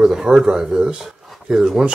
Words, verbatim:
where the hard drive is. Okay, there's one